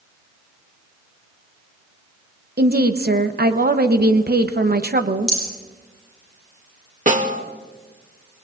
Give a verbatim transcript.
Indeed, sir, I've already been paid for my trouble.